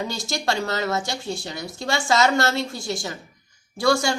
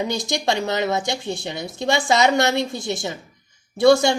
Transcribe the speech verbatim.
निश्चित परिमाणवाचक विशेषण है। उसके बाद सार्वनामिक विशेषण, जो